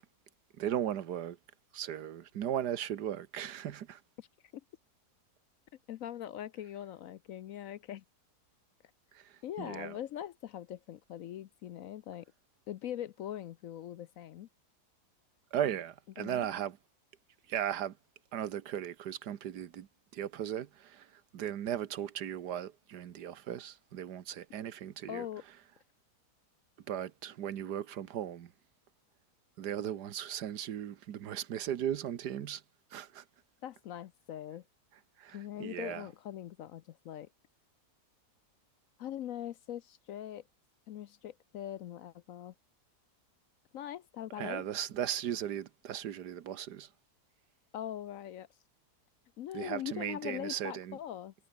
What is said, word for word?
They don't want to work, so no one else should work. If I'm not working, you're not working. Yeah, okay. Yeah, Yeah. well, it's nice to have different colleagues, you know, like it'd be a bit boring if we were all the same, Oh yeah. And then but I have yeah, I have another colleague who's completely the, the opposite. They'll never talk to you while you're in the office. They won't say anything to you. oh, But when you work from home, they're the ones who sends you the most messages on Teams. that's nice though. You know, you don't Yeah. want colleagues that are just like, I don't know, so strict and restricted and whatever. It's nice to have Yeah, balance. that's that's usually that's usually the bosses. Oh, right, yeah. They No, have you to don't have a maintain a laid back certain boss.